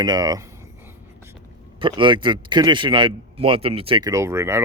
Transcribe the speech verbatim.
and uh, like the condition I'd want them to take it over in. I don't